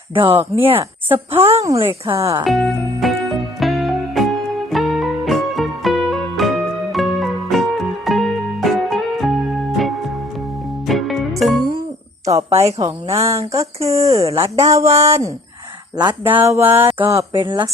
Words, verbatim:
ดอกเนี่ยสะพรั่งเลยค่ะซุ้มต่อไปของนางก็คือลัดดาวันลัดดาวันก็เป็นลักษณะ